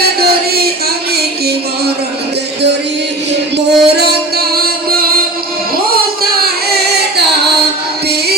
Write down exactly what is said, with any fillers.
করি আমি কি মরণ করি মোরা